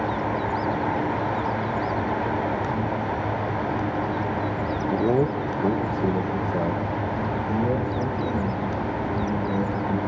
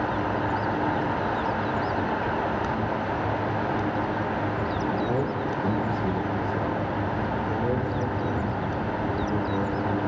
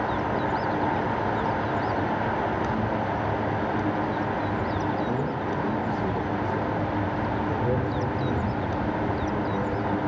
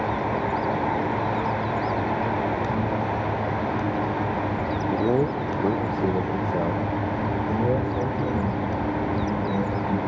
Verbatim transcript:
We'll wait and see what he says.